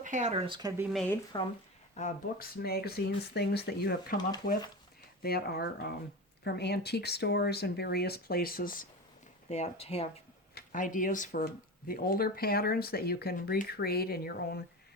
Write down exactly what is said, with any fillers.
patterns can be made from uh, books, magazines, things that you have come up with that are um, from antique stores and various places that have ideas for the older patterns that you can recreate in your own